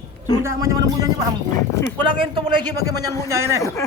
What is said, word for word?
Sudah macam mana punya paham. Pulang itu mulai bagaimana punya ini.